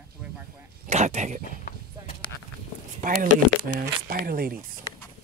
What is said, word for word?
God dang it. Spider ladies, man. Spider ladies.